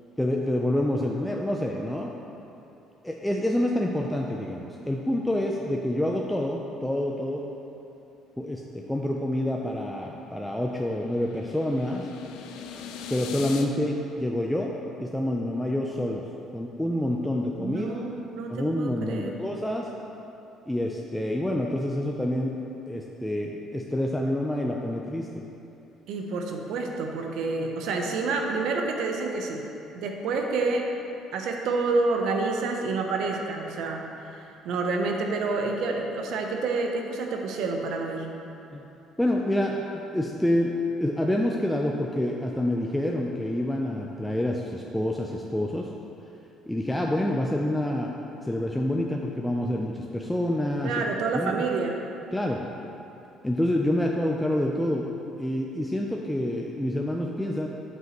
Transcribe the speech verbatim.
que, de, que devolvemos el dinero, no sé, ¿no? Es, eso no es tan importante, digamos. El punto es de que yo hago todo, todo, todo, este, compro comida para, para ocho o nueve personas, pero solamente llego yo y estamos mi mamá y yo solos, con un montón de comida, no, no con un montón creer. de cosas, y, este, y bueno, entonces eso también este, estresa a mi mamá y la pone triste. Y por supuesto, porque, o sea, encima, primero que te dicen que sí, después que haces todo, organizas y no aparezcan, o sea, no, realmente, pero, ¿qué, o sea, ¿qué, te, qué cosas te pusieron para venir? Bueno, mira, este, habíamos quedado porque hasta me dijeron que iban a traer a sus esposas y esposos, y dije, ah, bueno, va a ser una celebración bonita porque vamos a ver muchas personas. Claro, toda la familia. Claro, entonces yo me hago cargo de todo, y, y siento que mis hermanos piensan